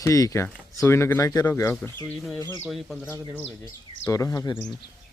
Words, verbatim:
ਠੀਕ ਆ। ਸੂਈ ਨੂੰ ਕਿੰਨਾ ਚਿਰ ਹੋ ਗਿਆ ਹੋਗਾ? ਸੂਈ ਨੂੰ ਇਹੋ ਕੋਈ ਪੰਦਰਾਂ ਕੁ ਦਿਨ ਹੋ ਗਏ ਜੇ। ਤੋਰੋ ਹਾਂ ਫਿਰ ਇਹਨੂੰ।